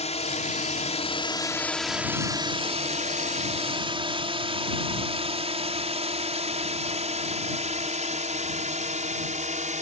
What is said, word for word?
(no speech)